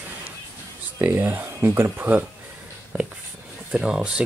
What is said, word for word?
So they, uh, I'm gonna put like phenol